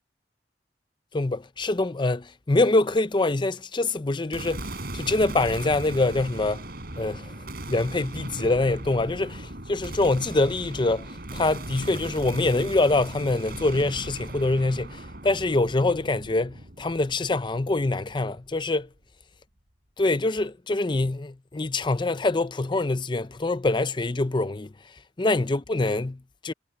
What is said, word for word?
动不是动嗯、呃没有没有刻意动啊，你现在这次不是就是就真的把人家那个叫什么嗯、呃原配逼急了，那也动啊，就是就是这种既得利益者，他的确就是我们也能预料到他们能做这件事情，获得这件事情，但是有时候就感觉他们的吃相好像过于难看了，就是对，就是就是你你抢占了太多普通人的资源，普通人本来学医就不容易，那你就不能。